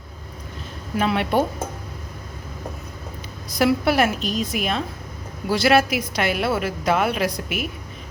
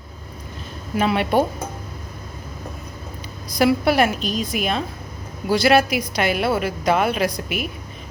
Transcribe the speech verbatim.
நம்ம இப்போது simple and ஈஸியாக குஜராத்தி ஸ்டைலில் ஒரு தால் ரெசிபி